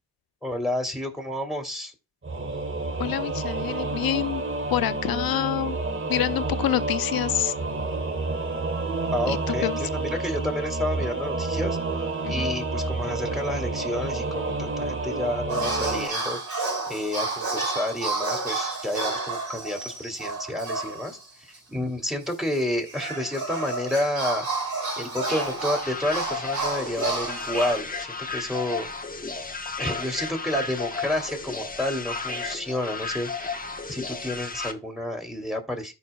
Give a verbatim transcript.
Hola, Sio, ¿cómo vamos? Hola, Michael, bien, por acá mirando un poco noticias. Ah, ¿Y ok, tú qué entiendo. Mira que yo también estaba mirando noticias y pues como se acercan las elecciones y como tanta gente ya nueva saliendo eh, a concursar y demás, pues ya digamos como candidatos presidenciales y demás, mm, siento que de cierta manera el voto de, no toda- de todas las personas no debería valer igual. Siento que eso yo siento que la democracia como tal no funciona. No sé si tú tienes alguna idea parecida.